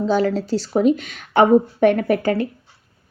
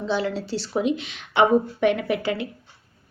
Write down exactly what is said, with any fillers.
లవంగాలని తీసుకొని ఆ ఉప్పు పైన పెట్టండి.